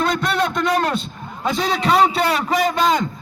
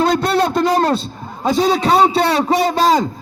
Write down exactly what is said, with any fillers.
We build up the numbers. I see the count there. Great man.